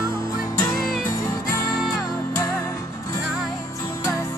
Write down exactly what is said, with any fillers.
(no speech)